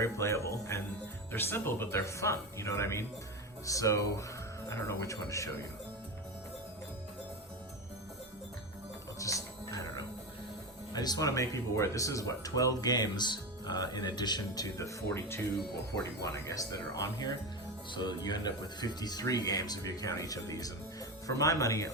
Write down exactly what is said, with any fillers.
very playable, and they're simple, but they're fun, you know what I mean? So, I don't know which one to show you. I'll just, I don't know. I just want to make people aware. This is, what, twelve games uh, in addition to the forty-two, or forty-one, I guess, that are on here. So you end up with fifty-three games if you count each of these. And for my money,